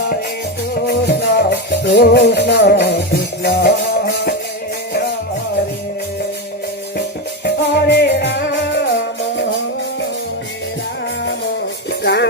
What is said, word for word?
Krishna Krishna Hare Hare Hare Rama Hare Rama Rama